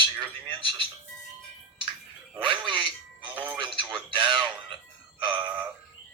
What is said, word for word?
secure the immune system. When we move into a down uh,